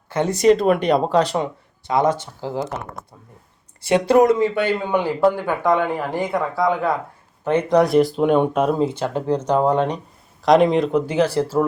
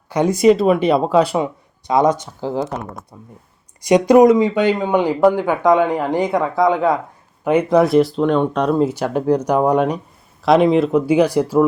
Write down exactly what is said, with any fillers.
కలిసేటువంటి అవకాశం చాలా చక్కగా కనబడుతుంది. శత్రువులు మీపై మిమ్మల్ని ఇబ్బంది పెట్టాలని అనేక రకాలుగా ప్రయత్నాలు చేస్తూనే ఉంటారు, మీకు చెడ్డ పేరు తేవాలని. కానీ మీరు కొద్దిగా శత్రువులు